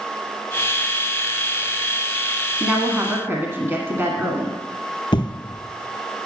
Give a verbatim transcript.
Now we'll have our cribbage and get to bed early.